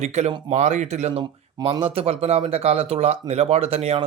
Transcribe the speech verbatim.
ഒരിക്കലും മാറിയിട്ടില്ലെന്നും മന്നത്ത് പത്മനാഭൻ്റെ കാലത്തുള്ള നിലപാട് തന്നെയാണ്